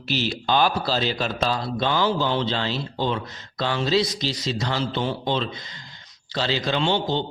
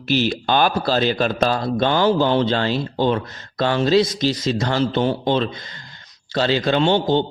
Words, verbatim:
कि आप कार्यकर्ता गांव-गांव जाएं और कांग्रेस के सिद्धांतों और कार्यक्रमों को